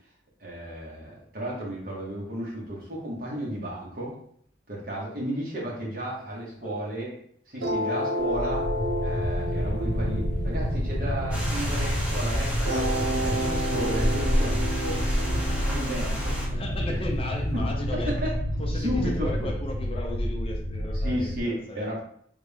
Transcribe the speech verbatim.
Eh, tra l'altro mi ricordo che avevo conosciuto il suo compagno di banco per caso e mi diceva che già alle scuole, sì sì, già a scuola eh, era uno di quelli, ragazzi c'è da scrivere scuola, eh, immagino che fosse difficile trovare qualcuno più bravo di lui a scrivere. Sì, sì, era